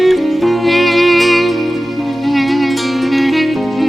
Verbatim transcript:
(no speech)